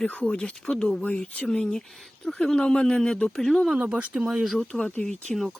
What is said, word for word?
приходять, подобаються мені. Трохи вона в мене не допильнована, бачите, має жовтуватий відтінок